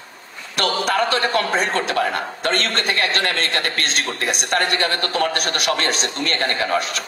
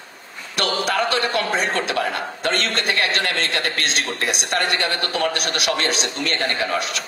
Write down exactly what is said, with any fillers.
তো তারা তো এটা কম্প্রিহেন্ড করতে পারে না। ধরো ইউকে থেকে একজন আমেরিকাতে পিএইচডি করতে গেছে, তারা জিজ্ঞাসা তো তোমার দেশে তো সবই আসছে, তুমি এখানে কেন আসছো?